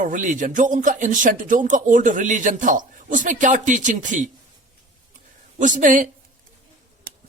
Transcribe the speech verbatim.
Religion, जो उनका ancient, जो उनका ओल्ड रिलीजन था, उसमें क्या टीचिंग थी? उसमें